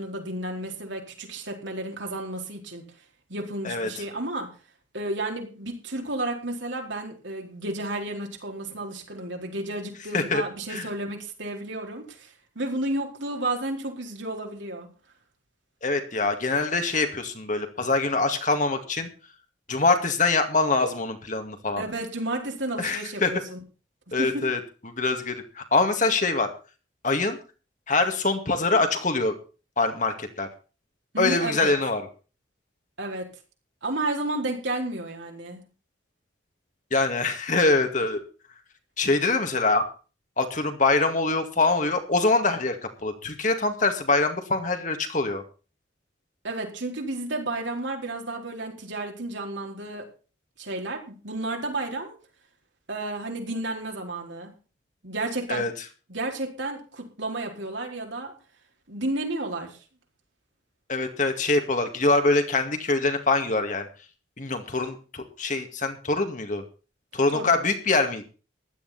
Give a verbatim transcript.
da dinlenmesi ve küçük işletmelerin kazanması için yapılmış bir Evet. şey ama e, yani bir Türk olarak mesela ben e, gece her yerin açık olmasına alışkınım ya da gece acıktığımda bir şey söylemek isteyebiliyorum ve bunun yokluğu bazen çok üzücü olabiliyor. Evet ya, genelde şey yapıyorsun, böyle pazar günü aç kalmamak için cumartesiden yapman lazım onun planını falan. Evet, cumartesiden alışveriş yapıyorsun. Evet, evet, bu biraz garip. Ama mesela şey var. Ayın her son pazarı açık oluyor mar- marketler. Hı hı, Öyle bir güzel yanı evet. var. Evet. Ama her zaman denk gelmiyor yani. Yani evet, evet. Şeyde de mesela atıyorum bayram oluyor falan oluyor. O zaman da her yer kapalı. Türkiye'de tam tersi, bayramda falan her yer açık oluyor. Evet, çünkü bizde bayramlar biraz daha böyle hani ticaretin canlandığı şeyler. Bunlarda bayram e, hani dinlenme zamanı. Gerçekten Evet. gerçekten kutlama yapıyorlar ya da dinleniyorlar. Evet, evet, şey yapıyorlar. Gidiyorlar böyle kendi köylerine falan gidiyorlar yani. Bilmiyorum, Torun to- şey, sen Torun muydu? Torun o kadar Torun. büyük bir yer mi?